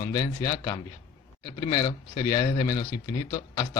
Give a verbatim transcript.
correspondencia cambia. El primero sería desde menos infinito hasta